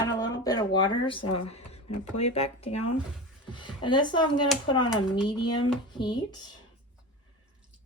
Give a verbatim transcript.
Add a little bit of water, so I'm going to pull you back down. And this I'm going to put on a medium heat.